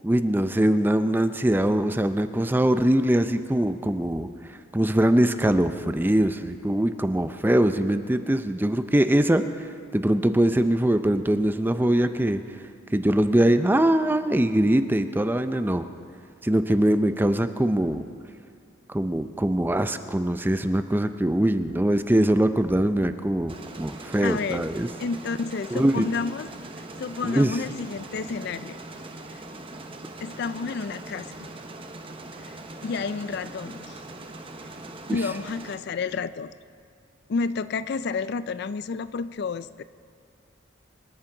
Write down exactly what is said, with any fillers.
Uy, no sé, una, una ansiedad, o o sea, una cosa horrible, así como, como, como si fueran escalofríos, así como, uy, como feos, ¿sí me entiendes? Yo creo que esa de pronto puede ser mi fobia, pero entonces no es una fobia que, que yo los vea ahí, ¡ah! Y grite y toda la vaina, no, sino que me, me causa como, como, como asco, no sé, es una cosa que, uy, no, es que solo acordarme me da como, como A feo, ver, ¿sabes? entonces, Uy, supongamos, supongamos el uy, siguiente escenario. Estamos en una casa y hay un ratón y vamos a cazar el ratón. Me toca cazar el ratón a mí sola porque vos te-